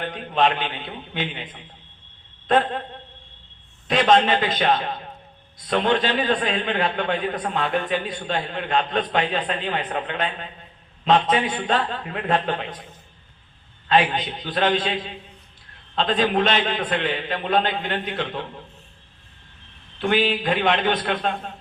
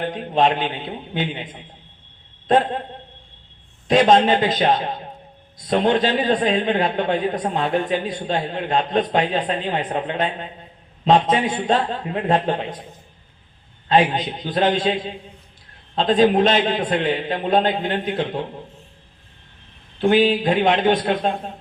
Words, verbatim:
वारली नाही किंवा मेली नाही समजा, तर ते बांधण्यापेक्षा समोरच्यांनी जसं हेल्मेट घातलं पाहिजे तसं मागलच्यांनी सुद्धा हेल्मेट घातलंच पाहिजे असा नियम आहे सर आपल्याकडे आहे. मागच्यांनी सुद्धा हेल्मेट घातलं पाहिजे हा एक विषय. दुसरा विषय, आता जे मुलं आहेत तिथं सगळे, त्या मुलांना एक विनंती करतो, तुम्ही घरी वाढदिवस करता